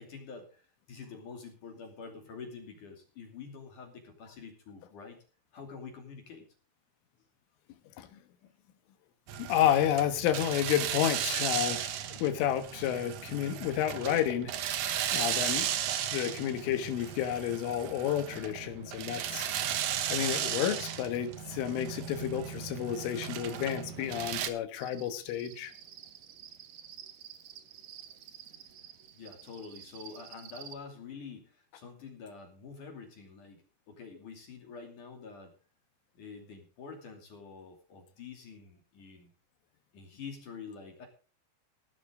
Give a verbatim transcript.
I think that this is the most important part of everything because if we don't have the capacity to write, how can we communicate? Ah, yeah, that's definitely a good point. Uh, without uh, commun- without writing, uh, then the communication you've got is all oral traditions, and that's, I mean, it works, but it uh, makes it difficult for civilization to advance beyond uh, tribal stage. Yeah, totally. So, a- and that was really something that moved everything. Like, okay, we see right now that the, the importance of, of this in, in in history, like